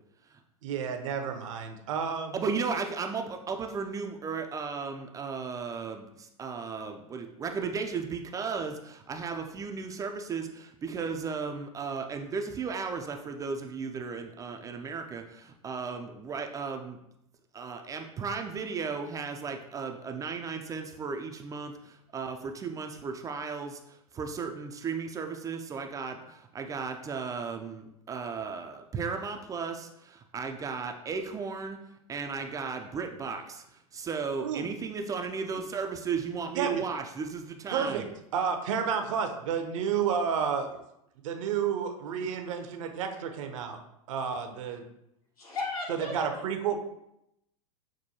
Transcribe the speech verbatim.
Yeah, never mind. Um, oh, but you know, I, I'm up, open for new um, uh, uh, what, recommendations because I have a few new services. Because um, uh, and there's a few hours left for those of you that are in uh, in America. Um, right, um, uh, and Prime Video has like a, a ninety-nine cents for each month uh, for two months for trials for certain streaming services. So I got I got um, uh, Paramount Plus. I got Acorn, and I got BritBox. So Ooh. anything that's on any of those services you want me yeah, to watch, this is the time. Perfect. Uh, Paramount Plus, the new uh, the new reinvention of Dexter came out. Uh, the so they've got a prequel.